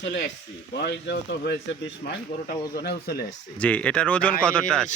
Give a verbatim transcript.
চলে আসছি, বয়স যেহেতু হয়েছে বিশ মাস, গরুটা ওজনেও চলে আসছে। জি, এটার ওজন কতটা আছে?